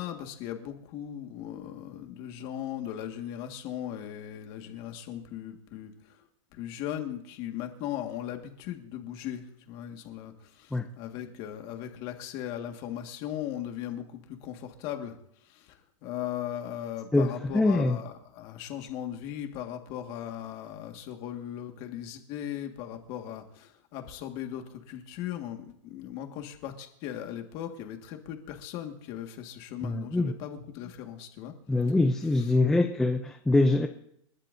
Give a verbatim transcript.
parce qu'il y a beaucoup euh, de gens de la génération et la génération plus, plus, plus jeune qui maintenant ont l'habitude de bouger. Tu vois, ils sont là. Ouais. Avec, euh, avec l'accès à l'information, on devient beaucoup plus confortable euh, par rapport à, à un changement de vie, par rapport à, à se relocaliser, par rapport à absorber d'autres cultures. Moi, quand je suis parti à, à l'époque, il y avait très peu de personnes qui avaient fait ce chemin, Ben donc oui, j'avais pas beaucoup de références, tu vois. ben oui, je je dirais que déjà,